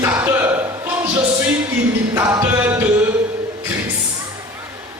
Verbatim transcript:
imitateur, comme je suis imitateur de Christ.